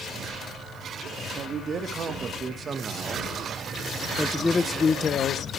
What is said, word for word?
So we did accomplish it somehow. But to give its details,